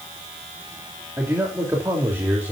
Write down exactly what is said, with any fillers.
I do not look upon those years